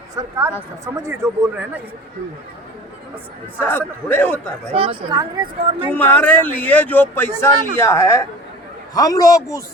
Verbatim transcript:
सरकार समझिए जो बोल रहे हैं ना, थोड़े होता है भाई। कांग्रेस गवर्नमेंट तुम्हारे लिए जो पैसा लिया है, हम लोग उस